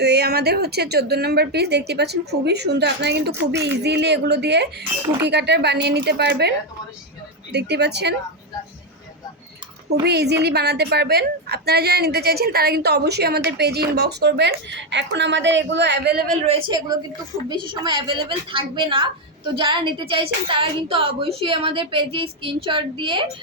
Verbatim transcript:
তো এই আমাদের হচ্ছে চোদ্দো নম্বর পিস দেখতে পাচ্ছেন, খুবই সুন্দর। আপনারা কিন্তু খুবই ইজিলি এগুলো দিয়ে কুকি কাটার বানিয়ে নিতে পারবেন। দেখতে পাচ্ছেন খুবই ইজিলি বানাতে পারবেন। আপনারা যারা নিতে চাইছেন তারা কিন্তু অবশ্যই আমাদের পেজে ইনবক্স করবেন। এখন আমাদের এগুলো অ্যাভেলেবেল রয়েছে, এগুলো কিন্তু খুব বেশি সময় অ্যাভেলেবেল থাকবে না। তো যারা নিতে চাইছেন তারা কিন্তু অবশ্যই আমাদের পেজে স্ক্রিনশট দিয়ে